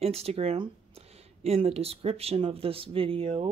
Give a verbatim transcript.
Instagram in the description of this video.